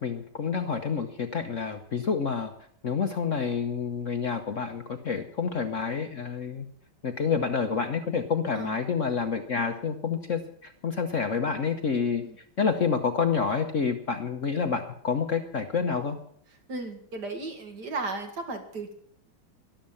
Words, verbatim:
Mình cũng đang hỏi thêm một khía cạnh là ví dụ mà nếu mà sau này người nhà của bạn có thể không thoải mái, ờ, người cái người bạn đời của bạn ấy có thể không thoải Ờ. mái khi mà làm việc nhà, khi mà không chia không san sẻ với bạn ấy, thì nhất là khi mà có con nhỏ ấy, thì bạn nghĩ là bạn có một cách giải quyết nào không? Ừm, cái đấy mình nghĩ là chắc là từ